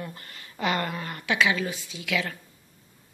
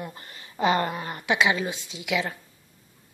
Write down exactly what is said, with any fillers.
attaccare lo sticker.